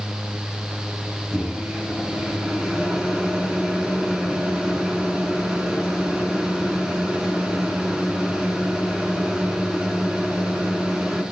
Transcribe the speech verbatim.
(no speech)